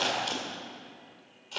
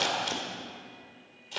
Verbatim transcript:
(no speech)